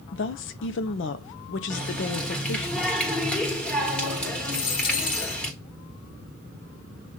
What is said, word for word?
Thus, even love, which is the goal of vacation.